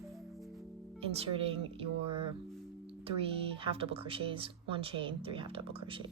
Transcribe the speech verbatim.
inserting your three half double crochets, one chain, three half double crochets.